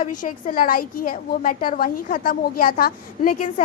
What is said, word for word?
अभिषेक से लड़ाई की है वो मैटर वहीं ख़त्म हो गया था, लेकिन